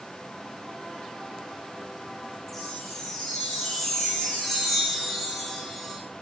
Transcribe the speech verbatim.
(no speech)